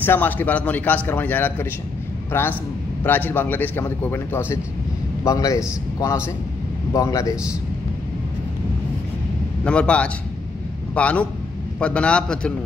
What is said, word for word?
હિસ્સા માછલી ભારતમાં નિકાસ કરવાની જાહેરાત કરી છે. ફ્રાન્સ, બ્રાઝિલ, બાંગ્લાદેશ કે એમાંથી કોઈ પણ નહીં તો આવશે બાંગ્લાદેશ. કોણ આવશે? બાંગ્લાદેશ. નંબર પાંચ, ભાનુ પદ્મનાભનનું